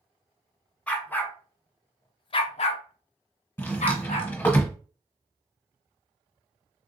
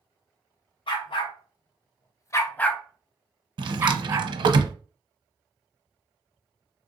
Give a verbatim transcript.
(no speech)